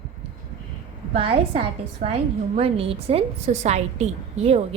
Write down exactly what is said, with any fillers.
by satisfying human needs in society। ये हो गया